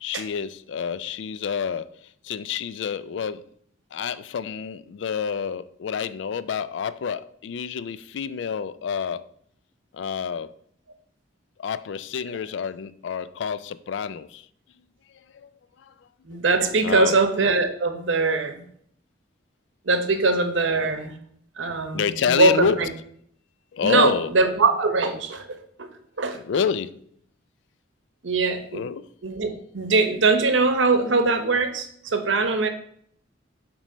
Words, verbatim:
She is. Uh, she's uh since she's a well, I from the what I know about opera, usually female uh uh opera singers are are called sopranos. That's because Uh, of the of their that's because of their their um, Italian vocal roots. range. No, Oh, their vocal range. really? Yeah. Uh, Do, don't you know how, how that works? Soprano,